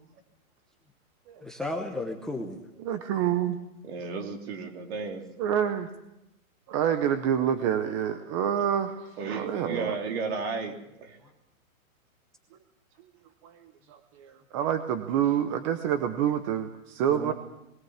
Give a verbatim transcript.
They solid or they cool? They're cool. Yeah, those are two different things. Right. I ain't get a good look at it yet. Uh, so you, oh, you got, you got an eye. I like the blue. I guess I got the blue with the silver.